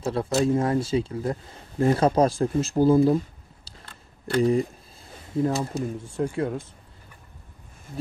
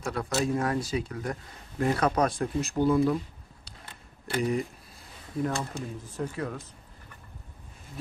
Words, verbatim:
tarafa yine aynı şekilde main kapağı sökmüş bulundum. Ee, yine ampulümüzü söküyoruz.